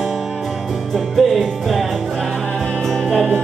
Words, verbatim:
The big fat lie that the